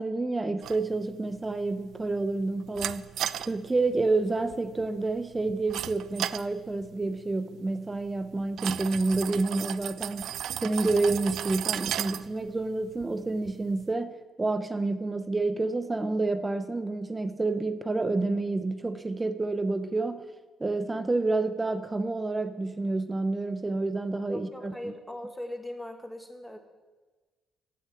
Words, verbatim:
Dedin ya ekstra çalışıp mesaiye bu para alırdım falan. Türkiye'deki özel sektörde şey diye bir şey yok. Mesai parası diye bir şey yok. Mesai yapman kimsenin umurunda değil. Hani zaten senin görevinmiş değil. Sen işini bitirmek zorundasın. O senin işinse o akşam yapılması gerekiyorsa sen onu da yaparsın. Bunun için ekstra bir para ödemeyiz. Birçok şirket böyle bakıyor. Ee, sen tabii birazcık daha kamu olarak düşünüyorsun. Anlıyorum seni. O yüzden daha iyi Yok yok şart. hayır o söylediğim arkadaşın da